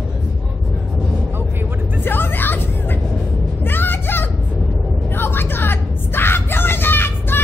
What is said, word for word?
Okay, what did this tell me?